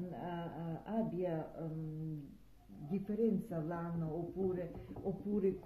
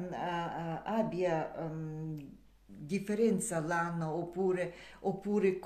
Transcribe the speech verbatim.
abbia um, differenza l'anno oppure, oppure